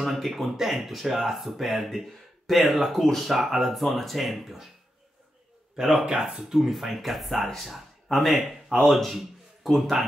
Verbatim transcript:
sono anche contento se la Lazio perde per la corsa alla zona Champions. Però cazzo, tu mi fai incazzare, Sarri. A me, a oggi, conta